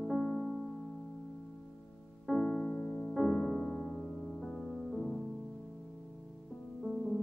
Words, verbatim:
(no speech)